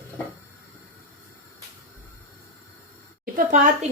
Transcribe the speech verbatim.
இப்போ பார்த்தீங்க